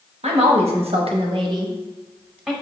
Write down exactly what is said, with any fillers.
I'm always insulting a lady. I